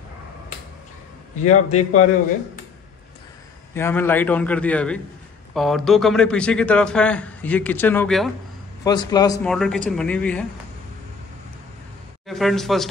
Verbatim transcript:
ये आप देख पा रहे होंगे, यहाँ मैंने लाइट ऑन कर दिया अभी। और दो कमरे पीछे की तरफ है, ये किचन हो गया। फर्स्ट क्लास मॉडल किचन बनी हुई है फ्रेंड्स। फर्स्ट